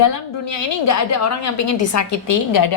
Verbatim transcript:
Dalam dunia ini nggak ada orang yang pengen disakiti, nggak ada